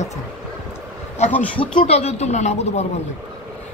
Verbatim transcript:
এখন সূত্রটা যদি তোমরা না বুঝতে পারবার